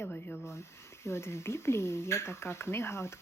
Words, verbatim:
Вавилон. І от в Біблії є така книга от